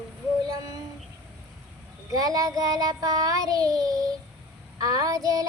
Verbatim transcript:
గలగల పారే ఆ జల